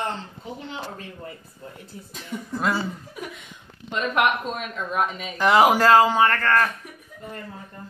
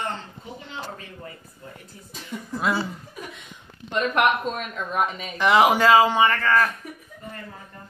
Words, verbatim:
Um, coconut or baby wipes, but it tastes good. Butter popcorn or rotten eggs? Oh no, Monica! Go ahead, Monica.